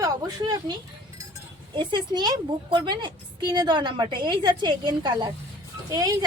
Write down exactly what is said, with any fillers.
অবশ্যই আপনি এসএস নিয়ে বুক করবেন, স্ক্রিনে দেওয়া নাম্বারটা। এই যাচ্ছে এগেন কালার, এই